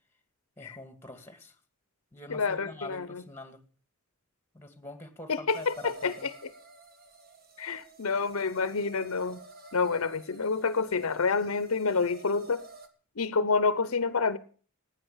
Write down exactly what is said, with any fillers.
es un proceso. Yo no soy Claro, tan hábil claro. cocinando, pero supongo que es por falta de práctica. No, me imagino, no. No, bueno, a mí sí me gusta cocinar realmente y me lo disfruto. Y como no cocino para mí,